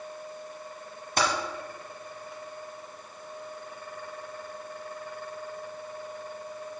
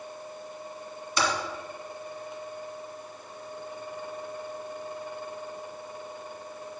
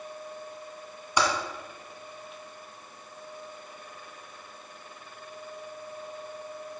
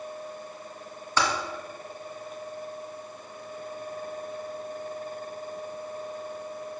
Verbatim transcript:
(no speech)